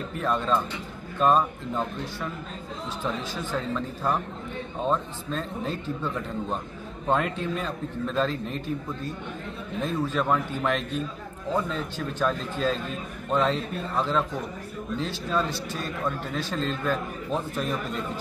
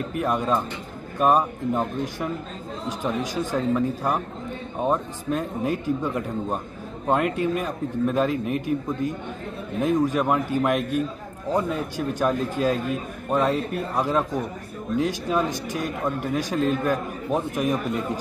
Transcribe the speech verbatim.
P Agra का inauguration installation ceremony था और इसमें नई टीम का गठन हुआ। पुरानी टीम ने अपनी जिम्मेदारी नई टीम को दी। नई ऊर्जावान टीम आएगी और नए अच्छे विचार लेके आएगी और आई आई पी आगरा को नेशनल, स्टेट और इंटरनेशनल लेवल पे बहुत ऊंचाइयों पे लेके